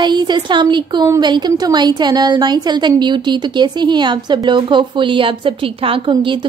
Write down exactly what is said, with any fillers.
अस्सलाम वालेकुम, welcome to my channel nice health and beauty. तो कैसे हैं आप सब लोग? होपफुली आप सब ठीक ठाक होंगे। तो